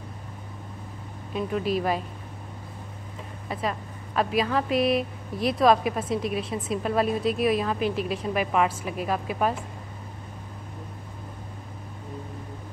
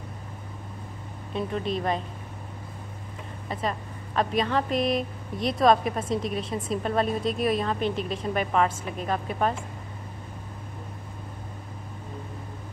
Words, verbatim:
Into D Y. अच्छा, अब यहाँ पे ये तो आपके पास इंटीग्रेशन सिंपल वाली हो जाएगी और यहाँ पे इंटीग्रेशन बाय पार्ट्स लगेगा आपके पास।